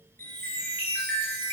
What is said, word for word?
(no speech)